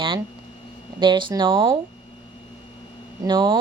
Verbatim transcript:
Yan. There's no, no,